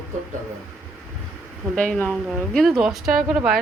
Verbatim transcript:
সত্তর টাকা ওটাই নাও, কিন্তু দশ টাকা করে বাইরে